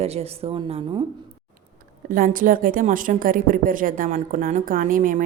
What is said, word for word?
Prepare చేస్తూ ఉన్నాను. లంచ్లోకి అయితే మష్రూమ్ కర్రీ ప్రిపేర్ చేద్దాం అనుకున్నాను, కానీ మేము